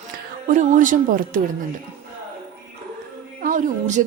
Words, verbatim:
ഒരു ഊർജ്ജം പുറത്തു വിടുന്നുണ്ട്. ആ ഒരു ഊർജ്ജ